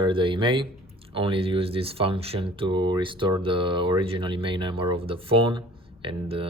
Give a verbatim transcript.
the email. Only use this function to restore the original email number of the phone and uh,